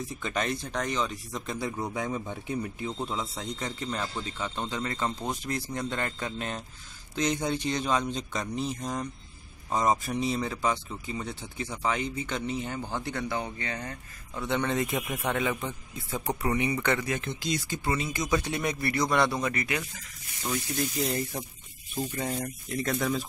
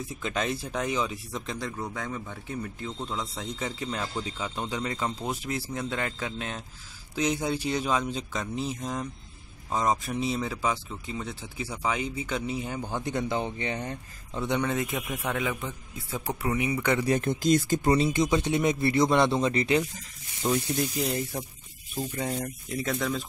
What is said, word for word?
इसी कटाई छटाई और इसी सब के अंदर ग्रो बैग में भर के मिट्टियों को थोड़ा सही करके मैं आपको दिखाता हूँ। उधर मेरे कंपोस्ट भी इसमें अंदर ऐड करने हैं। तो यही सारी चीज़ें जो आज मुझे करनी हैं और ऑप्शन नहीं है मेरे पास, क्योंकि मुझे छत की सफाई भी करनी है, बहुत ही गंदा हो गया है। और उधर मैंने देखिए अपने सारे लगभग इस सबको प्रूनिंग भी कर दिया, क्योंकि इसकी प्रूनिंग के ऊपर चलिए मैं एक वीडियो बना दूंगा डिटेल। तो इसी देखिए यही सब सूख रहे हैं, इनके अंदर मैं